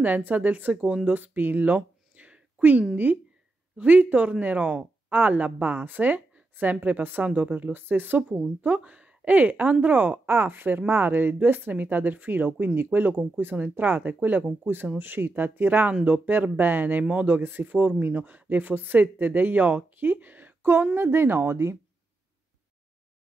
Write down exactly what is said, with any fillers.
del secondo spillo. Quindi ritornerò alla base, sempre passando per lo stesso punto, e andrò a fermare le due estremità del filo, quindi quello con cui sono entrata e quella con cui sono uscita, tirando per bene in modo che si formino le fossette degli occhi con dei nodi.